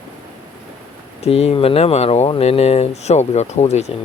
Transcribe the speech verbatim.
ဒီမနက်မှာတော့နည်းနည်းရှော့ပြီးတော့ထိုးစေချင်